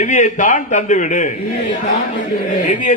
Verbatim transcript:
நிதியை தான் தந்துவிடு.